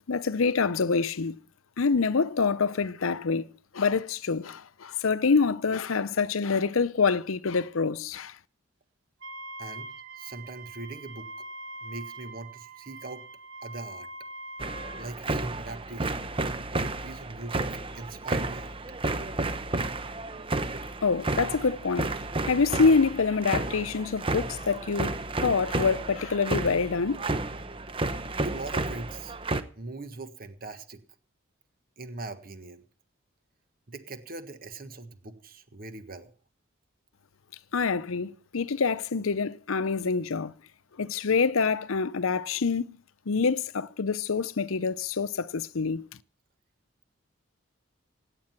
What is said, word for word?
That's a great observation. I've never thought of it that way, but it's true. Certain authors have such a lyrical quality to their prose. And sometimes reading a book makes me want to seek out other art, like a film adaptation or a piece of music inspired by it. Oh, that's a good point. Have you seen any film adaptations of books that you thought were particularly well done? The Lord of the Rings movies were fantastic, in my opinion. They captured the essence of the books very well. I agree. Peter Jackson did an amazing job. It's rare that an adaptation lives up to the source material so successfully.